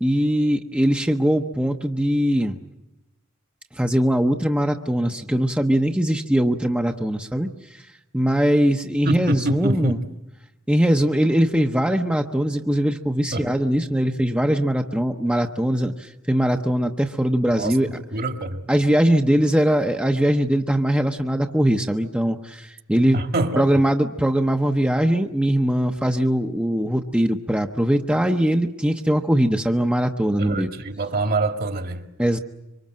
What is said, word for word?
e ele chegou ao ponto de fazer uma ultramaratona, assim, que eu não sabia nem que existia ultramaratona, sabe? Mas, em resumo, em resumo, ele, ele fez várias maratonas, inclusive ele ficou viciado nisso, né? Ele fez várias maratron, maratonas, fez maratona até fora do Brasil. Nossa, que loucura, cara. As viagens deles era, as viagens dele estavam mais relacionadas a correr, sabe? Então, ele programado, programava uma viagem, minha irmã fazia o, o roteiro para aproveitar e ele tinha que ter uma corrida, sabe? Uma maratona no meio. Tinha que botar uma maratona ali.